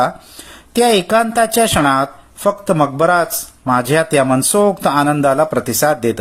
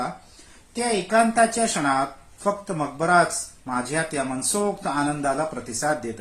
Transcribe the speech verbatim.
त्या एकांताच्या क्षणात फक्त मकबराच माझ्या त्या मनसोक्त आनंदाला प्रतिसाद देत